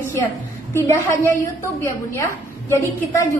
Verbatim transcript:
Tidak hanya YouTube ya Bun ya, jadi kita juga